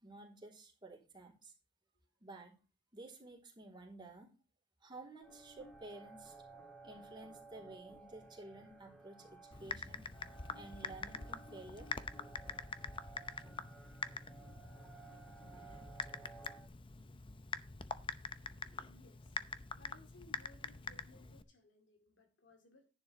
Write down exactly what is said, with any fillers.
not just for exams. But this makes me wonder, how much should parents influence the way their children approach education and learning from failure? Yes, balancing both is definitely challenging but possible.